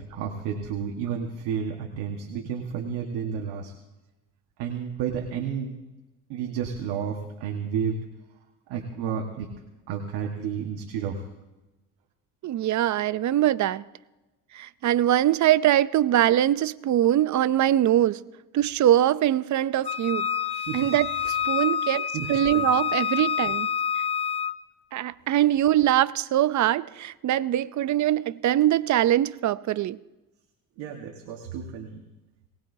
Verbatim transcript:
Halfway through, even failed attempts became funnier than the last. And by the end, we just laughed and waved aqua like awkwardly instead of. Yeah, I remember that. And once I tried to balance a spoon on my nose to show off in front of you, and that spoon kept spilling off every time. A- And you laughed so hard that they couldn't even attempt the challenge properly. Yeah, that was too funny.